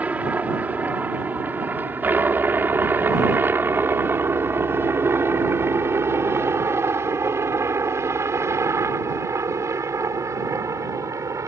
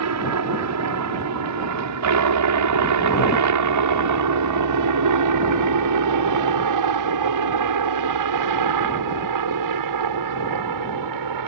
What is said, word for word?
(no speech)